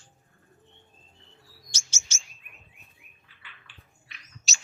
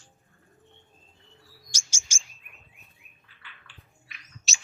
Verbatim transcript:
(no speech)